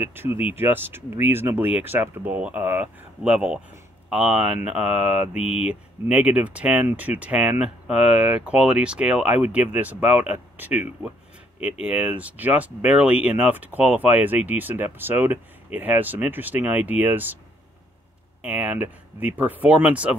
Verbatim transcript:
it to the just reasonably acceptable uh, level. On uh, the negative ten to ten uh, quality scale, I would give this about a two. It is just barely enough to qualify as a decent episode. It has some interesting ideas, and the performance of